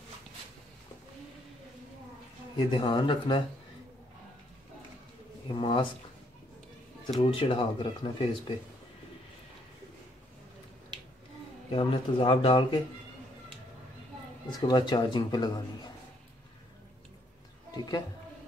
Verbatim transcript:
ये ध्यान रखना है, ये मास्क ज़रूर चढ़ा कर रखना फेस पे। ये हमने तेज़ाब डाल के इसके बाद चार्जिंग पे लगानी है, ठीक है।